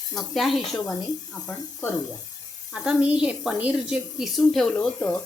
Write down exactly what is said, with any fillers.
मग त्या हिशोबाने आपण करूया. आता मी हे पनीर जे किसून ठेवलं होतं